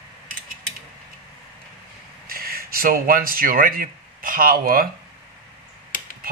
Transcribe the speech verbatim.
So once you already power